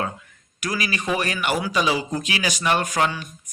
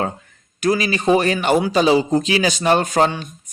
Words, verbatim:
tunin ni ho in aum talo Kuki National Front